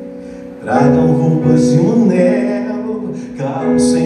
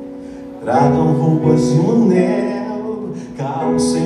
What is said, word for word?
Tragam roupas e um anel, carro sem